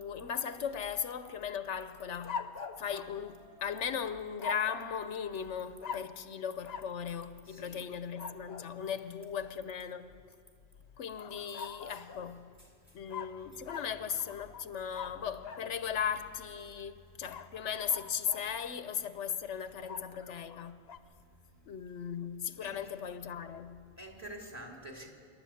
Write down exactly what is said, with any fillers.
In base al tuo peso più o meno calcola, fai un, almeno un grammo minimo per chilo corporeo di proteine dovresti mangiare, uno e due più o meno. Quindi ecco, mh, secondo me questo è un ottimo, boh, per regolarti, cioè più o meno se ci sei o se può essere una carenza proteica. Mm, sicuramente può aiutare. È interessante, sì.